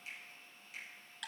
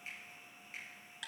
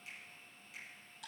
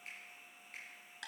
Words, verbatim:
(no speech)